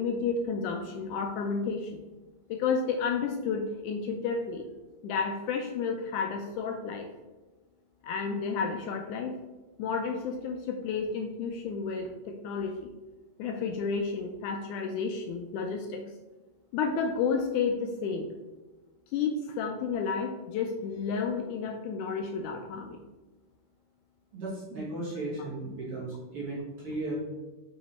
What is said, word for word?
immediate consumption or fermentation because they understood intuitively that fresh milk had a short life and they had a short life. Modern systems replaced intuition with technology, refrigeration, pasteurization, logistics. But the goal stayed the same: keep something alive just long enough to nourish without harming. Thus, negotiation becomes even clear